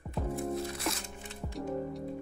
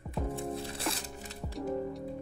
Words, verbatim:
(no speech)